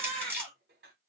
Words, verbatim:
(no speech)